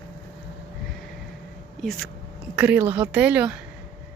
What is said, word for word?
із крил готелю